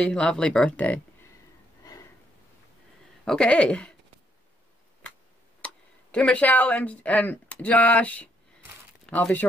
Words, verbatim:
Lovely birthday. Okay. To Michelle and, and Josh, I'll be sure